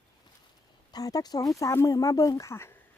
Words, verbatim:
ถ่ายจากสองสามมือมาเบิ่งค่ะ